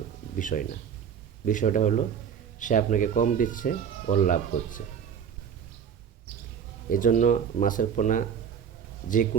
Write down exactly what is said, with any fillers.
বিষয় না, বিষয়টা হলো সে আপনাকে কম দিচ্ছে, ওর লাভ হচ্ছে। এজন্য মাছের পোনা যে